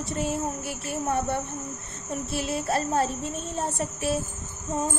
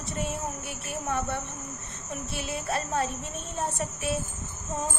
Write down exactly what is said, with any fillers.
सोच रहे होंगे कि माँ बाप हम उनके लिए एक अलमारी भी नहीं ला सकते। हाँ